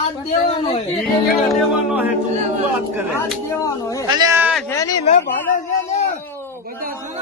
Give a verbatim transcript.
દેવાનો હે દેવાનો હે તું વાત કરે દેવાનો હે અલ્યા શેની મે ભાલે છે ને બધા